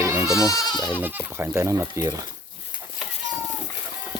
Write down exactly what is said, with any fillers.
ng damo dahil nagpapakain tayo ng napir.